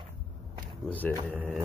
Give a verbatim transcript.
مزيان.